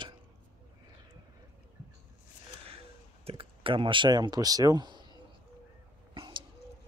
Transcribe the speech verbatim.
Cam așa i-am pus eu.